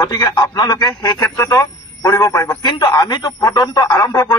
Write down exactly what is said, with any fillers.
গতিকে আপোনালোকে সেই ক্ষেত্ৰতো কৰিব পাৰিব। কিন্তু আমিতো তদন্ত আৰম্ভ কৰি